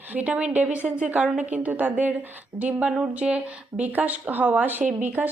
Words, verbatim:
vitamin ডেফিসিয়েন্সির কারণে কিন্তু তাদের ডিম্বাণুর যে বিকাশ হওয়া সেই বিকাশ